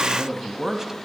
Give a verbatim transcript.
One of the worst